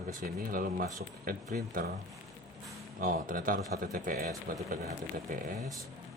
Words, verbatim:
ke sini lalu masuk add printer. Oh, ternyata harus H T T P S, berarti pakai H T T P S.